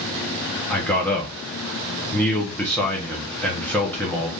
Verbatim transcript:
I got up, kneeled beside him, and felt him all